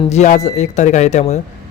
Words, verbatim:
जी आज एक तारीख आहे त्यामुळे